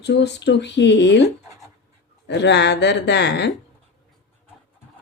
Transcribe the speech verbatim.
choose to heal rather than